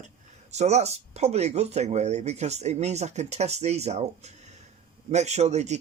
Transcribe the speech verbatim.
So that's probably a good thing, really, because it means I can test these out, make sure they